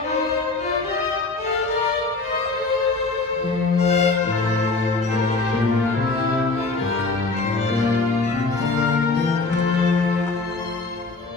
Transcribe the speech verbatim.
(no speech)